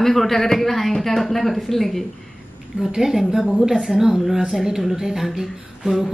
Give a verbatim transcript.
আমি সৰু থাকোতে কিবা হাঁহি উঠা ঘটনা ঘটিছিল নেকি? ঘটে তেনেকুৱা বহুত আছে ন ল'ৰা ছোৱালী তলতে তাহাঁতি সৰু